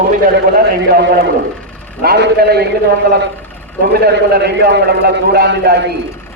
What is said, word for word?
తొమ్మిది అడుగుల రెండు అంగళములు నాలుగు వేల ఎనిమిది వందల తొమ్మిది అడుగుల రెండు అంగళముల దూరాన్ని దాటి